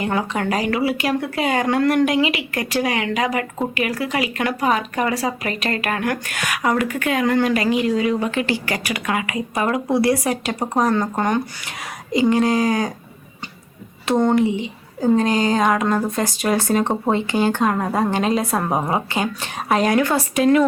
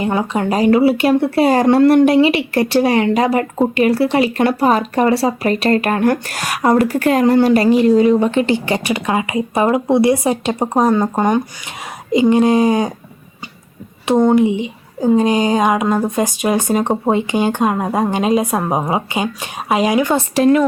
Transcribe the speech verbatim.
ഞങ്ങളൊക്കെ ഉണ്ട്. അതിൻ്റെ ഉള്ളിലേക്ക് നമുക്ക് കയറണം എന്നുണ്ടെങ്കിൽ ടിക്കറ്റ് വേണ്ട. ബട്ട് കുട്ടികൾക്ക് കളിക്കണ പാർക്ക് അവിടെ സെപ്പറേറ്റ് ആയിട്ടാണ്. അവിടേക്ക് കയറണം എന്നുണ്ടെങ്കിൽ ഇരുപത് രൂപക്ക് ടിക്കറ്റ് എടുക്കണം കേട്ടോ. ഇപ്പം അവിടെ പുതിയ സെറ്റപ്പൊക്കെ വന്നിക്കണം. ഇങ്ങനെ തോണില്ലേ ഇങ്ങനെ ആടുന്നത്, ഫെസ്റ്റിവൽസിനൊക്കെ പോയി കഴിഞ്ഞാൽ കാണാതെ അങ്ങനെയുള്ള സംഭവങ്ങളൊക്കെ. അയാനും ഫസ്റ്റ് തന്നെ